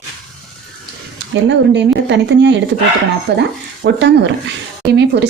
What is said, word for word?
எல்லா உருண்டையுமே தனித்தனியாக எடுத்து போட்டுக்கணும், அப்போ தான் ஒட்டாமல் வரும். எப்பயுமே பொரிச்சு